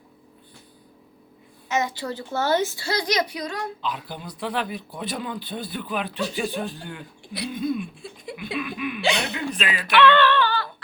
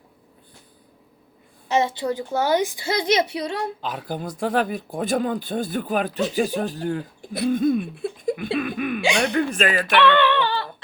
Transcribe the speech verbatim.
Evet çocuklar, söz yapıyorum. Arkamızda da bir kocaman sözlük var, Türkçe sözlüğü. Hepimize yeter.